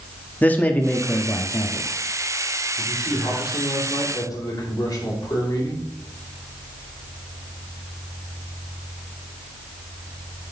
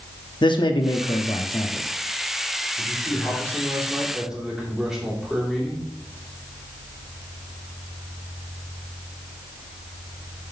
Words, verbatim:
This may be made clear by examples. Did you see Hopperson last night after the congressional prayer meeting?